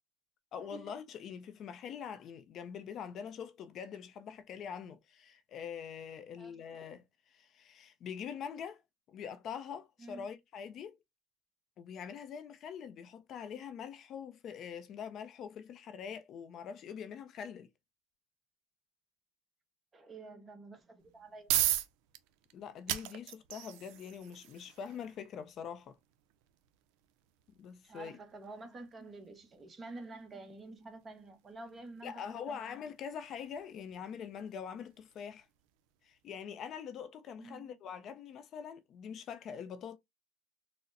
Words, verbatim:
اه والله شو يعني في في محل عن يعني جنب البيت عندنا شفته بجد، مش حد حكى لي عنه. آه ال بيجيب المانجا وبيقطعها امم. شرايح عادي، وبيعملها زي المخلل، بيحط عليها ملح وف... آه، اسمه ده ملح وفلفل حراق ومعرفش ايه، وبيعملها مخلل. ايه ده، مدرسة جديدة عليا. لا دي دي شفتها بجد يعني، ومش مش فاهمة الفكرة بصراحة. مش بس عارفة، طب هو مثلا كان بيبقى إش- اشمعنى المانجا يعني، ليه مش حاجة تانية، ولا هو بيعمل مانجا لا بحاجة هو تانية عامل عادي؟ كذا حاجة يعني، عامل المانجا وعامل التفاح. يعني انا اللي دقته كان مخلل امم. وعجبني مثلا، دي مش فاكهة، البطاطا.